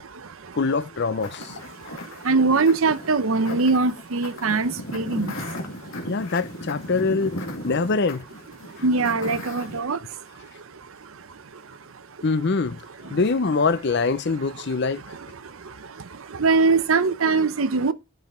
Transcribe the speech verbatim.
full of dramas. And one chapter only on free fans' feelings. Yeah, that chapter will never end. Yeah, like our dogs. Mm-hmm. Do you mark lines in books you like? Well, sometimes I do.